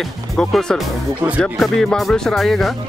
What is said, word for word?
Gokul sir, जब कभी महाबलेश्वर आइएगा